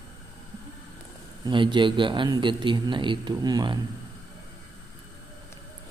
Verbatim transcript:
ngajagaan getihna itu eman.